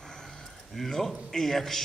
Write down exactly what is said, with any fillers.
Ну, якщо